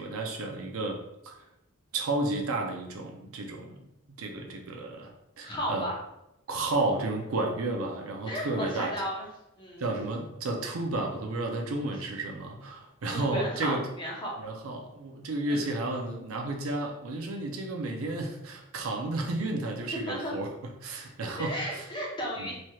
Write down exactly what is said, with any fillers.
他选了一个超级大的一种这种这个这个号吧，号这种管乐吧，然后特别大，叫什么叫 tuba，我都不知道它中文是什么。然后这个元号，然后这个乐器还要拿回家，我就说你这个每天扛它运它就是一个活儿。然后等于